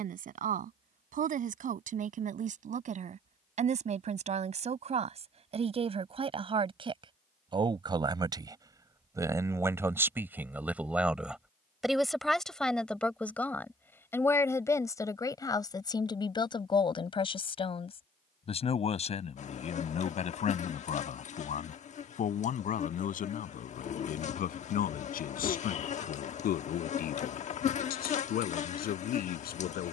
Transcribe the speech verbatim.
this at all, pulled at his coat to make him at least look at her, and this made Prince Darling so cross that he gave her quite a hard kick. "Oh, Calamity," then went on speaking a little louder. But he was surprised to find that the brook was gone, and where it had been stood a great house that seemed to be built of gold and precious stones. "There's no worse enemy and no better friend than a brother, Tuan. For one brother knows another, and in perfect knowledge is strength for good or evil. Dwellings of leaves were built